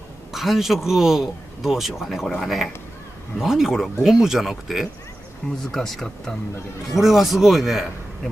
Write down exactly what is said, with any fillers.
感触をどうしようかね、これはね。うん、何これ、ゴムじゃなくて難しかったんだけど、これはすごいね。